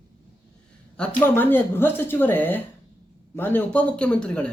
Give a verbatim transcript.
ಅಥವಾ ಮಾನ್ಯ ಗೃಹ ಸಚಿವರೇ, ಮಾನ್ಯ ಉಪಮುಖ್ಯಮಂತ್ರಿಗಳೇ,